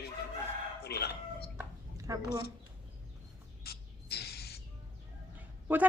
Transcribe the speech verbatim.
ตัวนี้ละครับพวก